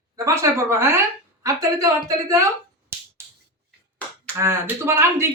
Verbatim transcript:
বাসায় পড়বা, হ্যাঁ? হাততালি দাও, হাততালি দাও। হ্যাঁ, যে তোমার আন্টি